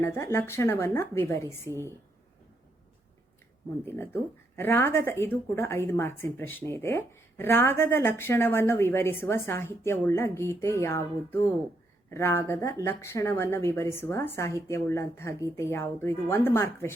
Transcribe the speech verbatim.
The ಲಕ್ಷಣವನ್ನು ವಿವರಿಸಿ. ಮುಂದಿನದು ರಾಗದ, ಇದು ಕೂಡ ಐದು ಮಾರ್ಕ್ಸಿನ ಪ್ರಶ್ನೆ ಇದೆ. ರಾಗದ ಲಕ್ಷಣವನ್ನು ವಿವರಿಸುವ ಸಾಹಿತ್ಯವುಳ್ಳ ಗೀತೆ ಯಾವುದು? ರಾಗದ ಲಕ್ಷಣವನ್ನು ವಿವರಿಸುವ ಸಾಹಿತ್ಯವುಳ್ಳಂತಹ ಗೀತೆ ಯಾವುದು? ಇದು ಒಂದು ಮಾರ್ಕ್ ಪ್ರಶ್ನೆ.